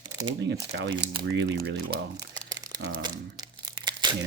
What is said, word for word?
holding its value really, really well. Um, you